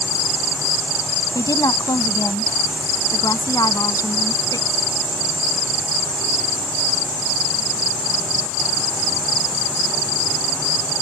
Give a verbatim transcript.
They did not close again. The glassy eyeballs remained fixed.